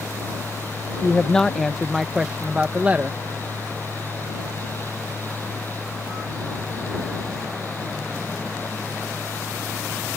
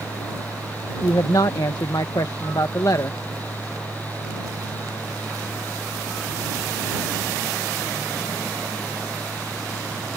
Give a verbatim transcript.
You have not answered my question about the letter.